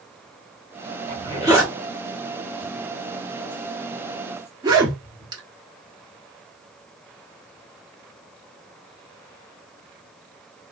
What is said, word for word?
(no speech)